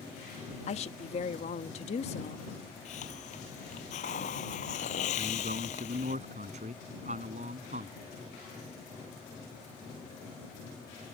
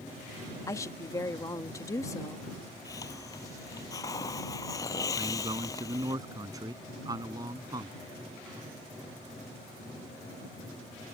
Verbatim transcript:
I should be very wrong to do so. I am going to the North Country on a long hunt.